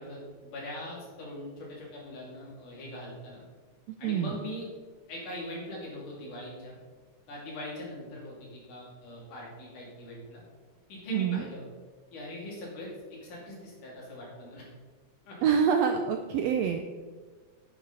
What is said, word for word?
तर बऱ्याच तरुण छोट्या-छोट्या मुलांना अ, हे घालताना आणि मग हं. मी एका इव्हेंटला गेलो होतो दिवाळीच्या. का दिवाळीच्या नंतर बहुतेक एका अ, पार्टी टाइप इव्हेंटला. तिथे मी हं. पाहिलं, की अरे हे सगळेच एकसारखेच दिसतायत असं वाटलं मला. ओके.